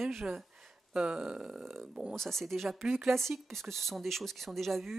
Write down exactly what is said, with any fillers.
Euh, bon, ça c'est déjà plus classique puisque ce sont des choses qui sont déjà vues